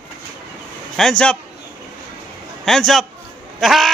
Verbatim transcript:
Hands up. Hands up.